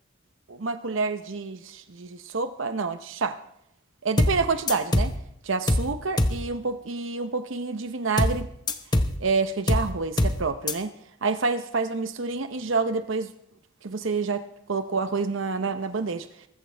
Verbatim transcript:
uma colher de, de sopa, não, é de chá. É, depende da quantidade, né? De açúcar e um, e um pouquinho de vinagre, é, acho que é de arroz, que é próprio, né? Aí faz, faz uma misturinha e joga depois que você já colocou o arroz na, na, na bandeja.